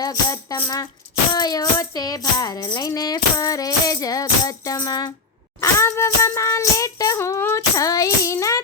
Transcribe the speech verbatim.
જગતમાં, કયો તે ભાર લઈને ફરે જગતમાં. આવવામાં લેટ હું થઈ